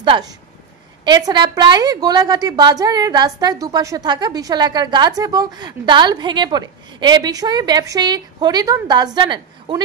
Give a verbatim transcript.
দাস। এছাড়া প্রায় গোলাঘাটি বাজারের রাস্তায় দুপাশে থাকা বিশাল আকার গাছ এবং ডাল ভেঙে পড়ে। এ বিষয়ে ব্যবসায়ী হরিদন দাস জানান,